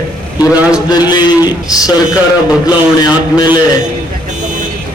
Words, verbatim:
ಈ ರಾಜ್ಯದಲ್ಲಿ ಸರ್ಕಾರ ಬದಲಾವಣೆ ಆದ್ಮೇಲೆ